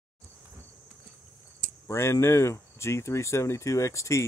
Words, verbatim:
Brand new G three seventy-two X T.